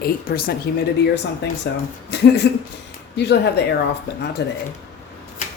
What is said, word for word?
eight percent humidity or something, so usually have the air off, but not today.